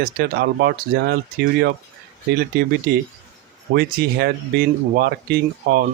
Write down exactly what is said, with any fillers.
tested Albert General theory of relativity, which he had been working on